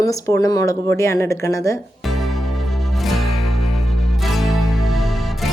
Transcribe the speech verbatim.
മൂന്ന് സ്പൂൺ മുളക് പൊടിയാണ് എടുക്കുന്നത്.